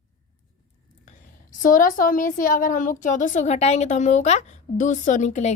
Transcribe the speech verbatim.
सोलह सौ में से अगर हम लोग चौदह सौ घटाएंगे तो हम लोगों का दो सौ निकलेगा।